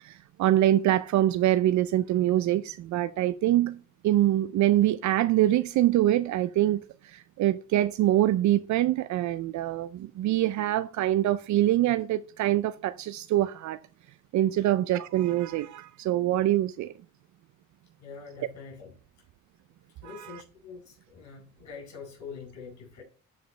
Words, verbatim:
online platforms where we listen to musics. But I think in, when we add lyrics into it, I think it gets more deepened, and uh, we have kind of feeling, and it kind of touches to a heart instead of just the music. So what do you say? Yeah, definitely. This instruments uh, guides our soul into a different